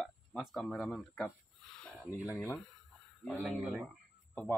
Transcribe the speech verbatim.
Mas kameramen dekat. Nah, ini hilang-hilang. Hilang-hilang.